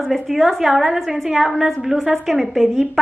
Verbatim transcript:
los vestidos y ahora les voy a enseñar unas blusas que me pedí